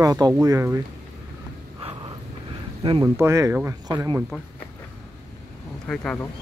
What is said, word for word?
vào tàu vui rồi nên mình bơi hay vậy, con em mình bơi thấy cả đó.